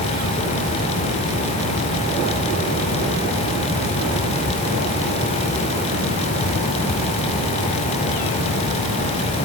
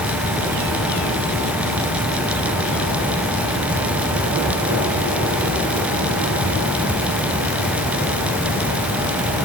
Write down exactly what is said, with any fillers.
(no speech)